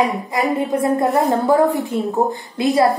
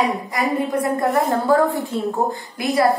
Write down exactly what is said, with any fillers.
N N represent कर रहा है नंबर ऑफ इथीन को, ली जाती